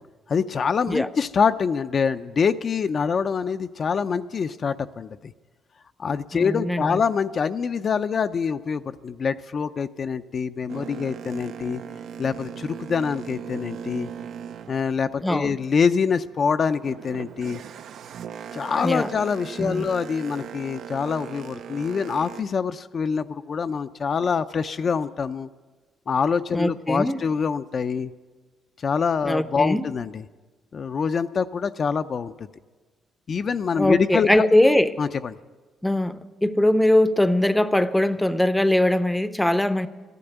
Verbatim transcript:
అది చాలా యాహ్! మంచి స్టార్టింగ్ అంటే డేకి నడవడం అనేది చాలా మంచి స్టార్టప్ అండి అది. అది చేయడం అవునండి. చాలా మంచి అన్ని విధాలుగా అది ఉపయోగపడుతుంది. బ్లడ్ ఫ్లోకయితేనేంటి, మెమోరీకయితేనేంటి, లేపోతే చురుకుదనానికైతేనేంటి, ఆహ్, లేపోతే అవును. లేజీనెస్ పోవడానికైతేనేంటి, చాలా యాహ్! చాలా విషయాల్లో అది మనకి చాలా ఉపయోగపడుతుంది. ఈవెన్ ఆఫీస్ అవర్స్‌కి వెళ్ళినప్పుడు కూడా మనం చాలా ఫ్రెష్‌గా ఉంటాము. ఆలోచనలు ఓకే. పాజిటివ్‌గా ఉంటాయి. చాలా ఓకే. బావుంటుందండి. రోజంతా కూడా చాలా బావుంటది. ఈవెన్ మన ఓకే. మెడికల్‌గా అయితే ఆ! చెప్పండి. ఆ! ఇప్పుడు మీరు తొందరగా పడుకోవడం, తొందరగా లేవడం అనేది చాలా మం